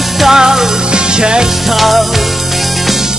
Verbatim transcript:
Textiles, textiles.